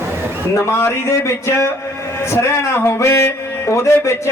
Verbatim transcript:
ਨਮਾਰੀ ਦੇ ਵਿੱਚ ਸਰੈਣਾ ਹੋਵੇ ਉਹਦੇ ਵਿੱਚ